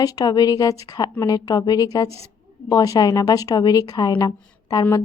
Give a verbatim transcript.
strawberry গাছ খা মানে স্ট্রবেরি গাছ বসায় না বা স্ট্রবেরি খায় না, তার মধ্যে